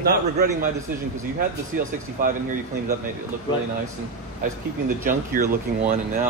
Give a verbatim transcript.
Not regretting my decision, because you had the C L sixty-five in here, you cleaned it up, made it look really right. nice, and I was keeping the junkier looking one, and now